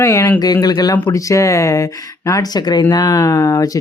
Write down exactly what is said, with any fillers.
எனக்கு எங்களுக்கெல்லாம் பிடிச்ச நாட்டு சர்க்கரையும் தான் வச்சு